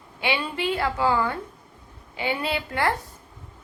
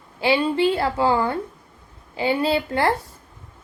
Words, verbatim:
N B upon N A plus